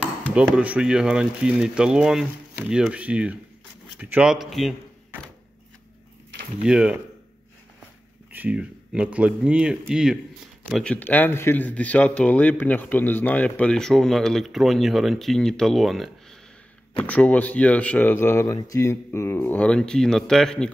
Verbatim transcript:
Добре, що є гарантійний талон, є всі печатки, є ці накладні. І, значить, Енхель з десятого липня, хто не знає, перейшов на електронні гарантійні талони. Якщо у вас є ще за гарантій... гарантійна техніка,